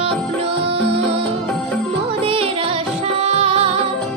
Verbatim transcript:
স্বপ্ন